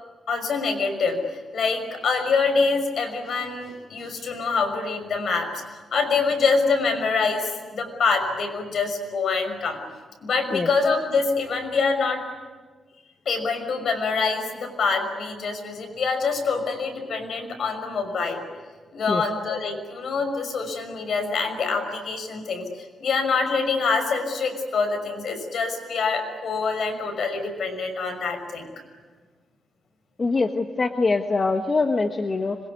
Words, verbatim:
also negative. Like earlier days, everyone used to know how to read the maps, or they would just uh, memorize the path, they would just go and come. But because Yes. of this, even we are not able to memorize the path we just visit. We are just totally dependent on the mobile, the, Yes. on the like you know the social medias and the application things. We are not letting ourselves to explore the things. It's just we are whole and totally dependent on that thing. Yes, exactly as uh, you have mentioned, you know,